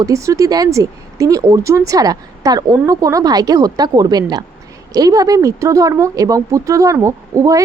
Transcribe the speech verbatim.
প্রতিশ্রুতি দেন যে তিনি অর্জুন ছাড়া তার অন্য কোনো ভাইকে হত্যা করবেন না। এইভাবে মিত্রধর্ম এবং পুত্রধর্ম উভয়ে